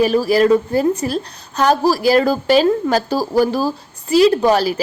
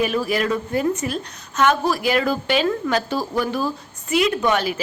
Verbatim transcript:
ಎರಡು ಪೆನ್ಸಿಲ್ ಹಾಗೂ ಎರಡು ಪೆನ್ ಮತ್ತು ಒಂದು ಸೀಡ್ ಬಾಲ್ ಇದೆ.